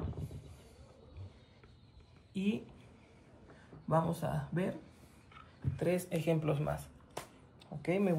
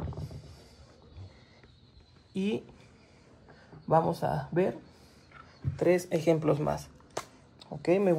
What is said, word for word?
Y vamos a ver tres ejemplos más. Ok, me